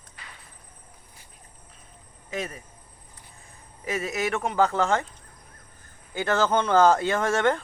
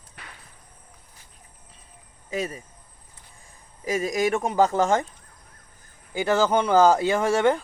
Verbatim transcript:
এই যে এই যে এইরকম বাকলা হয়, এটা যখন ইয়ে হয়ে যাবে